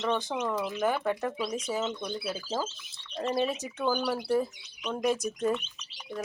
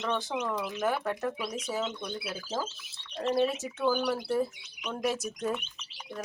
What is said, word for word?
ரெண்டு வருஷம் உள்ள பெட்டை கோழி சேவல் கோழி கிடைக்கும். அதே நெளி சிக்கு ஒன் மந்த்து ஒன் டே சிக்கு